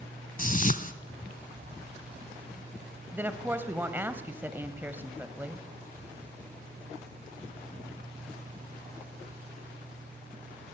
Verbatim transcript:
Then of course we won't ask you, said Anne Pierson quickly.